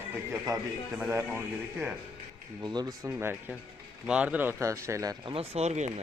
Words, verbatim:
Peki yatağa bir eklemeler yapmamız gerekiyor ya. Bulursun belki. Vardır o tarz şeyler ama sor birine.